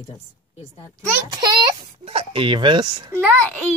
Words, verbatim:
Evis. Is that correct? They kiss? Not Evis. Not Evis.